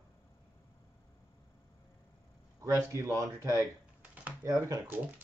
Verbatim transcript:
Gretzky laundry tag. Yeah, that'd be kind of cool.